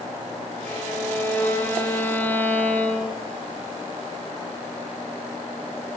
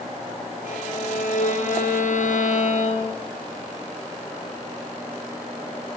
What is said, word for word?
(no speech)